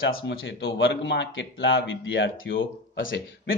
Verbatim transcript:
પચાસમો છે તો વર્ગમાં કેટલા વિદ્યાર્થીઓ હશે?